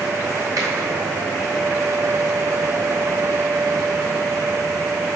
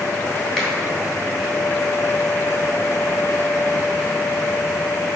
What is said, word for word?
(no speech)